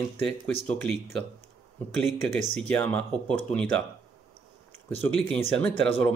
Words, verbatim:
questo click, un click che si chiama opportunità. Questo click inizialmente era solo